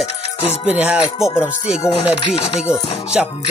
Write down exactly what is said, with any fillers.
Just been in high as fuck, but I'm still going that bitch, nigga. Shopping.